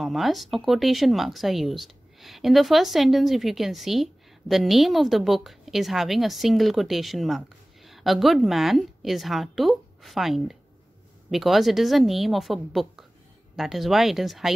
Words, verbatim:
commas or quotation marks are used. In the first sentence, if you can see, the name of the book is having a single quotation mark. A good man is hard to find because it is a name of a book. That is why it is highlighted.